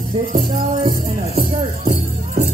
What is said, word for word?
fifty dollars and a shirt.